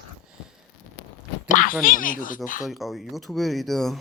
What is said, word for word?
მითქანი ამ ვიდეო და გავხდარიყავი იუთუბერი და